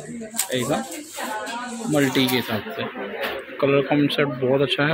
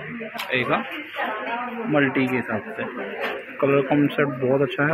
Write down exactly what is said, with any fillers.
एक मल्टी के हिसाब से कलर कॉन्सेप्ट बहुत अच्छा है।